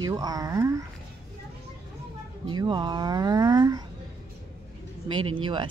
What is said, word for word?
You are, you are made in U S